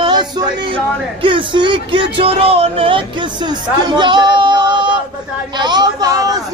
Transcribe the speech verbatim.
सुनी किसी की जो रोने किस आवाज